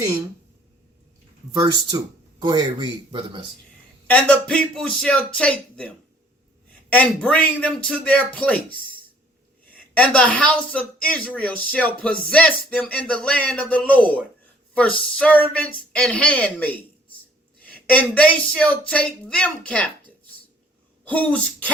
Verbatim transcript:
verse two. Go ahead and read, Brother Messenger. And the people shall take them and bring them to their place. And the house of Israel shall possess them in the land of the Lord for servants and handmaids. And they shall take them captives, whose